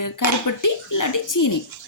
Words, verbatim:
கருப்பட்டி இல்லாட்டி சீனி